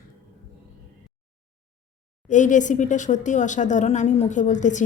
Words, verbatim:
এই রেসিপিটা সত্যি অসাধারণ, আমি মুখে বলতেছি